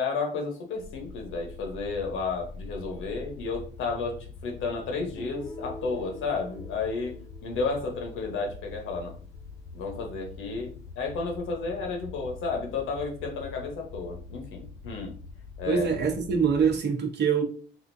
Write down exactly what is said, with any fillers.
Era uma coisa super simples, velho, de fazer lá, de resolver. E eu tava, tipo, fritando há três dias à toa, sabe? Aí me deu essa tranquilidade de pegar e falar, não, vamos fazer aqui. Aí quando eu fui fazer, era de boa, sabe? Então eu tava esquentando a cabeça à toa. Enfim. Hum. Pois é, essa semana eu sinto que eu